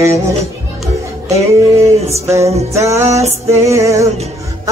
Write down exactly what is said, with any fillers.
It's fantastic.